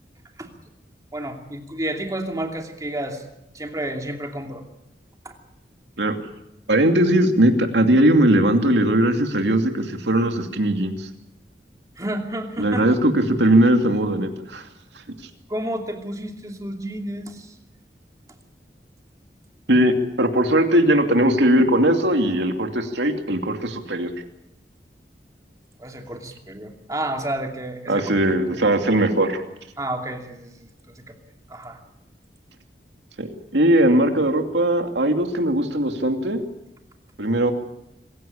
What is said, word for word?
Bueno, ¿y, y a ti cuál es tu marca así que digas, siempre, siempre compro? Claro. Paréntesis, neta, a diario me levanto y le doy gracias a Dios de que se fueron los skinny jeans. Le agradezco que se terminara esa moda, neta. ¿Cómo te pusiste esos jeans? Sí, pero por suerte ya no tenemos que vivir con eso y el corte straight, el corte superior. ¿Cuál es el corte superior? Ah, o sea, de que... Ah, sí, o sea, es el mejor. Ah, ok, sí, sí, sí, entonces cambié. Ajá. Sí, y en marca de ropa hay dos que me gustan bastante. Primero,